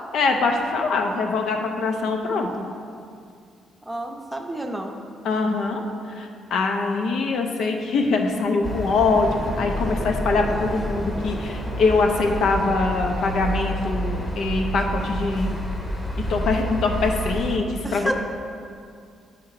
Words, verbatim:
É, basta falar, revogar a procuração, pronto. Ah, não sabia não. Aham. Aí eu sei que ela saiu com ódio, aí começou a espalhar para todo mundo que eu aceitava pagamento em pacote de entorpe- entorpecentes para